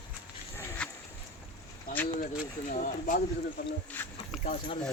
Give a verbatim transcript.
బాగా